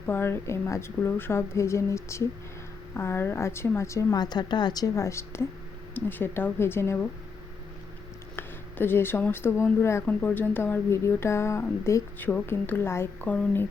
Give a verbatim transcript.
পর এই মাছগুলো সব ভেজে নিচ্ছি। আর আছে মাছের মাথাটা আছে ভাজতে, সেটাও ভেজে নেব। তো যে সমস্ত বন্ধুরা এখন পর্যন্ত আমার ভিডিওটা দেখছো কিন্তু লাইক করোনি,